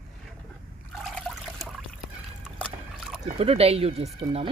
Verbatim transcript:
ఇప్పుడు డైల్యూట్ చేసుకుందాము.